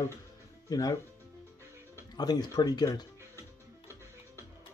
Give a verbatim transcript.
You know, I think it's pretty good.